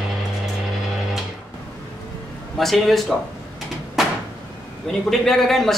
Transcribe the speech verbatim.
Machine will stop. When you put it back again, machine